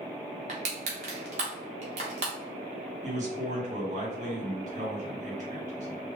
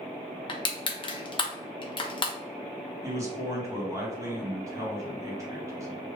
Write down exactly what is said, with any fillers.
He was born to a lively and intelligent patriotism.